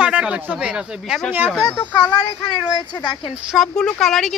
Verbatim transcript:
order করতে হবে এবং এত এত কালার এখানে রয়েছে দেখেন সবগুলো কালারই